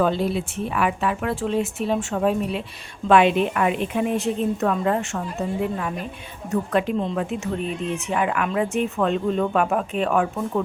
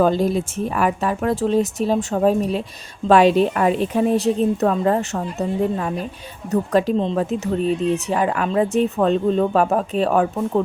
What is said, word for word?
জল ঢেলেছি আর তারপরে চলে এসেছিলাম সবাই মিলে বাইরে। আর এখানে এসে কিন্তু আমরা সন্তানদের নামে ধূপকাঠি মোমবাতি ধরিয়ে দিয়েছি। আর আমরা যেই ফলগুলো বাবাকে অর্পণ